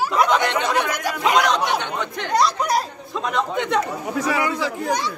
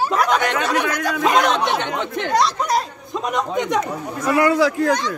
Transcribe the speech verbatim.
কি আছে